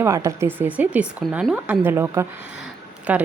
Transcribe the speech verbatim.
Water తీసేసి తీసుకున్నాను. అందులో ఒక